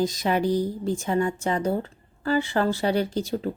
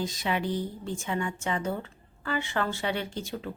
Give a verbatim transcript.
শাড়ি, বিছানার চাদর আর সংসারের কিছু টুক